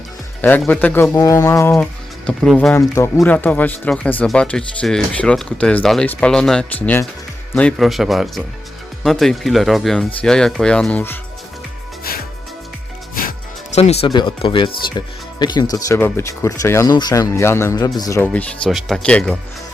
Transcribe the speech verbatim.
A jakby tego było mało, to próbowałem to uratować trochę, zobaczyć czy w środku to jest dalej spalone, czy nie. No i proszę bardzo. Na tej pile robiąc, ja jako Janusz, co mi sobie odpowiedzcie, jakim to trzeba być kurczę Januszem, Janem, żeby zrobić coś takiego.